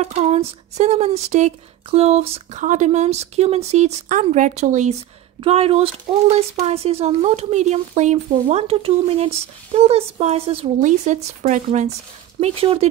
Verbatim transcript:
peppercorns, cinnamon stick, cloves, cardamoms, cumin seeds, and red chilies. Dry roast all the spices on low to medium flame for one to two minutes till the spices release its fragrance. Make sure they